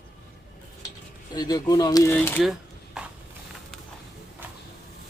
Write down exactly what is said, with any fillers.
এই দেখুন আমি এই যে